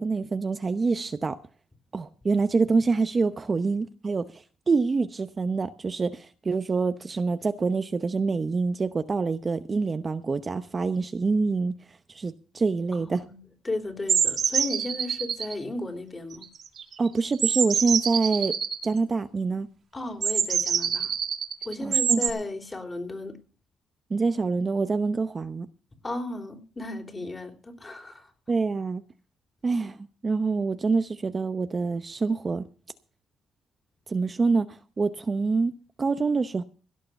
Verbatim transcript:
我那一分钟才意识到，哦，原来这个东西还是有口音，还有地域之分的。就是比如说什么，在国内学的是美音，结果到了一个英联邦国家，发音是英音，就是这一类的。对的，对的。所以你现在是在英国那边吗？哦，不是不是，我现在在加拿大，你呢？哦，我也在加拿大，我现哦，在是在小伦敦。你在小伦敦，我在温哥华。哦，那还挺远的。对呀，哎呀，然后我真的是觉得我的生活怎么说呢？我从高中的时候